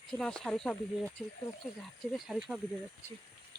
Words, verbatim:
না শাড়ি সব ভিজে যাচ্ছে, দেখতে পাচ্ছি ঝাড়ছে শাড়ি সব ভিজে যাচ্ছে।